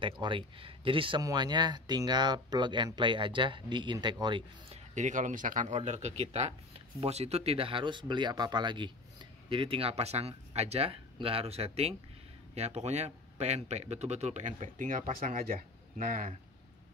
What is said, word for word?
Intake Ori. Jadi semuanya tinggal plug and play aja di Intake Ori. Jadi kalau misalkan order ke kita, bos itu tidak harus beli apa-apa lagi. Jadi tinggal pasang aja, nggak harus setting. Ya pokoknya P N P, betul-betul P N P. Tinggal pasang aja. Nah,